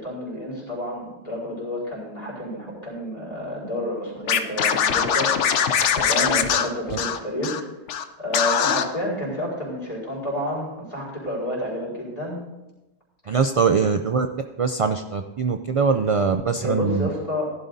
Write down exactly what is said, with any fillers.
الإنس طبعا دراكولا دوت كان حاكم من حكام آه، الدولة العثمانية في أفريقيا وكان يتمدد رئيس التاريخ. آه، حرفيا كان في أكتر من شيطان طبعا، أنصحك تقرأ الرواية تعجبك جدا. انا يا اسطى ايه الرواية بتحكي بس عن الشياطين وكده ولا هي بص يا مثلا اسطى